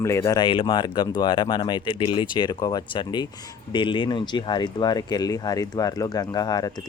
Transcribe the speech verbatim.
లేదా రైలు మార్గం ద్వారా మనమైతే ఢిల్లీ చేరుకోవచ్చండి. ఢిల్లీ నుంచి హరిద్వార్కి వెళ్ళి హరిద్వార్లో గంగా హారతి